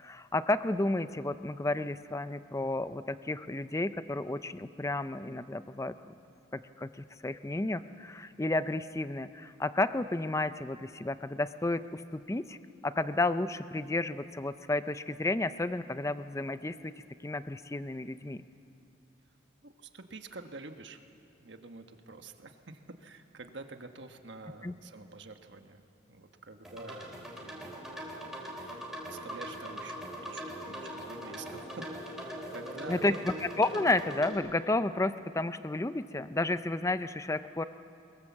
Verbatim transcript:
А как вы думаете, вот мы говорили с вами про вот таких людей, которые очень упрямы иногда бывают в каких- каких-то своих мнениях или агрессивны. А как вы понимаете вот для себя, когда стоит уступить, а когда лучше придерживаться вот своей точки зрения, особенно когда вы взаимодействуете с такими агрессивными людьми? Ну, уступить, когда любишь. Я думаю, тут просто. Когда ты готов на самопожертвование. Вот когда оставляешь там еще что-то, Ну, то есть вы Когда готовы на это, да? Вы готовы просто потому, что вы любите? Даже если вы знаете, что человек упор